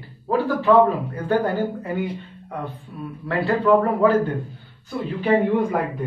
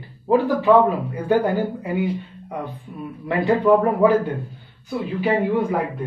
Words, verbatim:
What is the problem? Is there any any uh, mental problem? What is this? So you can use like this.